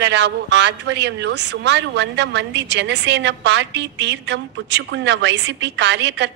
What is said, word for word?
రావు ఆధ్వర్యంలో సుమారు వంద మంది జనసేన పార్టీ తీర్థం పుచ్చుకున్న వైసీపీ కార్యకర్త